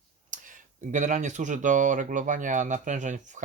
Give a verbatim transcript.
Generalnie służy do regulowania naprężeń w